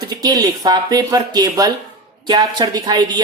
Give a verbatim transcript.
के लिफाफे पर केवल क्या अक्षर दिखाई दिया?